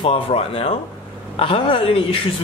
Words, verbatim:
five right now. I haven't had any issues with